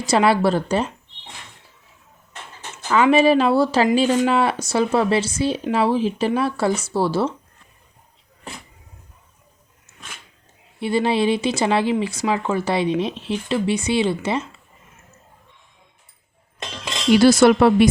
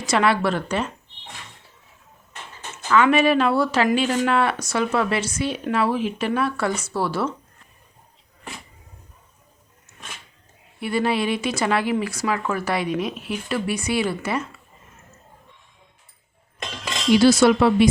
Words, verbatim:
ಚೆನ್ನಾಗಿ ಬರುತ್ತೆ. ಆಮೇಲೆ ನಾವು ತಣ್ಣೀರನ್ನು ಸ್ವಲ್ಪ ಬೆರೆಸಿ ನಾವು ಹಿಟ್ಟನ್ನು ಕಲಿಸ್ಬೋದು. ಇದನ್ನು ಈ ರೀತಿ ಚೆನ್ನಾಗಿ ಮಿಕ್ಸ್ ಮಾಡ್ಕೊಳ್ತಾ ಇದ್ದೀನಿ. ಹಿಟ್ಟು ಬಿಸಿ ಇರುತ್ತೆ. ಇದು ಸ್ವಲ್ಪ ಬಿಸಿ